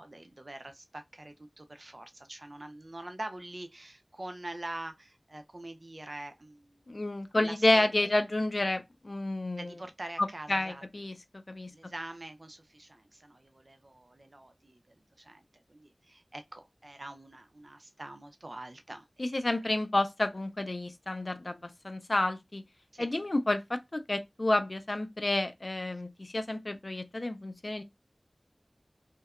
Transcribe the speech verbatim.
del dover spaccare tutto per forza, cioè non an non andavo lì con la ehm, come dire, mhmm, Mhmm, con la l'idea di sete raggiungere e di mhmm, portare a casa okay, esatto, capisco, capisco. l'esame con sufficienza, no, io volevo le lodi del docente, quindi ecco, era una un'asta molto alta. Ti sei sempre imposta comunque degli standard abbastanza alti. E Sì. dimmi un po' il fatto che tu abbia sempre ehm, ti sia sempre proiettata in funzione